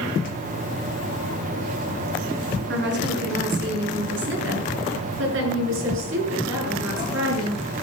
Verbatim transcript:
Her husband could not see anything specific, but then he was so stupid, that was not surprising.